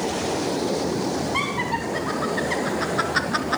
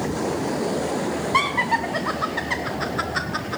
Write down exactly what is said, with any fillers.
(no speech)